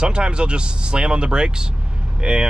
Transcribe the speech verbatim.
Sometimes they'll just slam on the brakes and